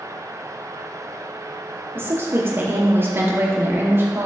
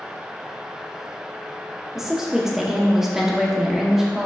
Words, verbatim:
The six weeks that Anne Louise spent away from their English club